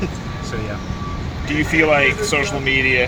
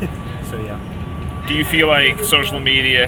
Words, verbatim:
So yeah. Do you feel like social media